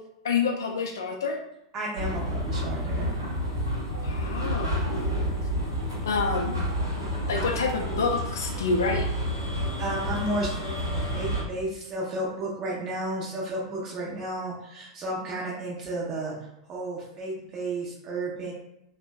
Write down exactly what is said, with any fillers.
Are you a published author? I am a published author. Um, like what type of books do you write? Um, I'm more faith-based self-help book right now, self-help books right now. So I'm kind of into the whole faith-based urban